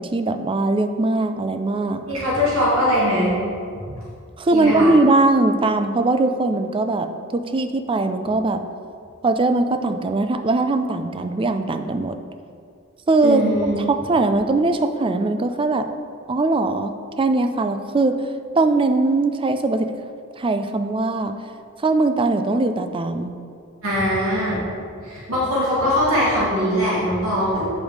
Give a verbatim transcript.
ที่แบบว่าเลือกมากอะไรมากคือมันก็มีบ้างตามเพราะว่าทุกคนมันก็แบบทุกที่ที่ไปมันก็แบบ culture มันก็ต่างกันวัฒนธรรมวัฒนธรรมต่างกันทุกอย่างต่างกันหมดคือช็อกขนาดนั้นมันก็ไม่ได้ช็อกขนาดนั้นมันก็แค่แบบอ๋อเหรอแค่เนี้ยค่ะแล้วคือต้องเน้นใช้สุภาษิตไทยคำว่าเข้าเมืองตาเหลือกต้องหลิวตาตามอ่าบางคนเขาก็เข้าใจคำนี้แหละน้องตอง